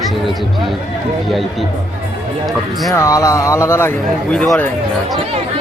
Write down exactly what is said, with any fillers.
যে ভিআইপি হ্যাঁ আলাদা লাগে বুঝতে পারা যায়। আচ্ছা